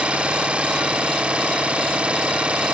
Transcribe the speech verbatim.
(no speech)